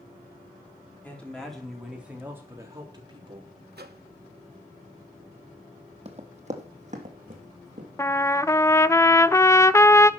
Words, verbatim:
Can't imagine you anything else but a help to people.